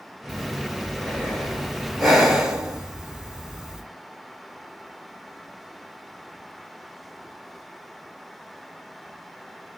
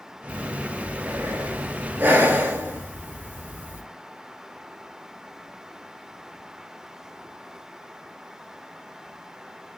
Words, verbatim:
(no speech)